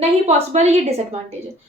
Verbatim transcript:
नहीं पॉसिबल है, ये डिसएडवांटेज है।